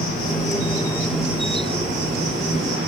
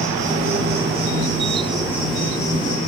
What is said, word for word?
(no speech)